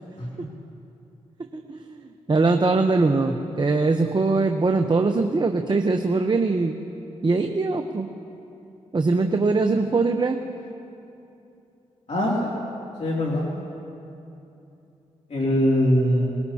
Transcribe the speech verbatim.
Ya lo estaba hablando del uno. Eh, ese juego es bueno en todos los sentidos, ¿cachai? Se ve súper bien y, y ahí quedamos, po. Fácilmente podría ser un juego triple A. Ah, sí, es verdad. El,